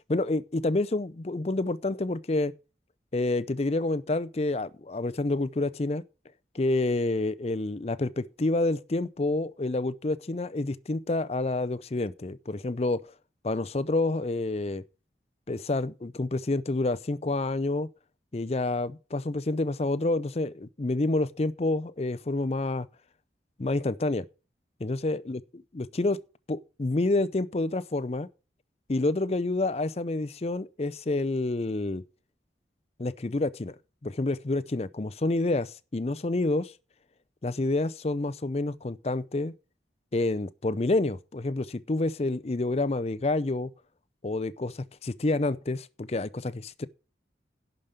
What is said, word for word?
Bueno, y, y también es un, pu- un punto importante porque eh, que te quería comentar que, a- aprovechando cultura china, que el- la perspectiva del tiempo en la cultura china es distinta a la de Occidente. Por ejemplo, para nosotros, eh, pensar que un presidente dura cinco años y ya pasa un presidente y pasa otro, entonces medimos los tiempos eh, de forma más más instantánea. Entonces, los, los chinos pu- miden el tiempo de otra forma y lo otro que ayuda a esa medición es el, la escritura china. Por ejemplo, la escritura china, como son ideas y no sonidos, las ideas son más o menos constantes en, por milenios. Por ejemplo, si tú ves el ideograma de gallo o de cosas que existían antes, porque hay cosas que existen